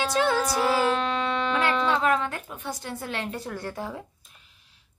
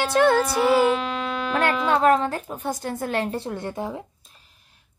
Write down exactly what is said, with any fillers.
চলছে, মানে একদম আবার আমাদের ফার্স্ট টেন্সের লাইনটা চলে যেতে হবে।